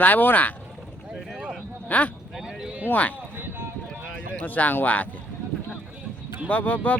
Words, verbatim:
หลายโบน่ะฮะห่วยมาสร้างว่าบ่บ่บ่